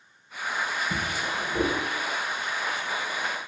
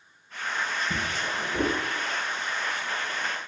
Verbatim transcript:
(no speech)